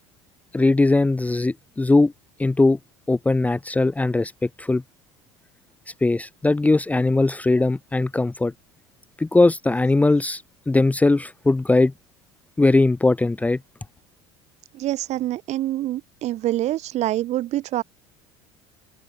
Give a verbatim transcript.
redesign the z- zoo into open, natural, and respectful space that gives animals freedom and comfort, because the animals themselves would guide very important, right? Yes, and in a village, life would be tra-